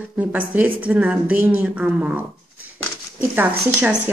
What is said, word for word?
непосредственно дыни Амал. Итак, сейчас я